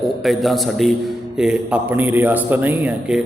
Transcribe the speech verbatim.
ਉਹ ਇੱਦਾਂ ਸਾਡੀ ਇਹ ਆਪਣੀ ਰਿਆਸਤ ਨਹੀਂ ਹੈ ਕਿ